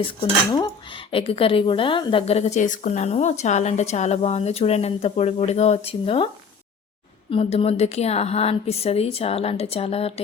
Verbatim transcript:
చేసుకున్నాను. Egg curry కూడా దగ్గరగా చేసుకున్నాను. చాలా అంటే చాలా బాగుంది. చూడండి ఎంత పొడి పొడిగా వచ్చిందో. ముద్దు ముద్దుకి ఆహా అనిపిస్తుంది. చాలా అంటే చాలా